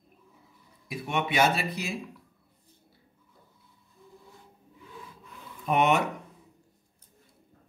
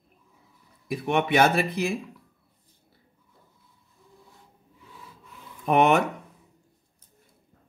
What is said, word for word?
इसको आप याद रखिए। और